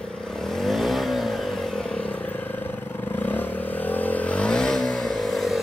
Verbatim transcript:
(no speech)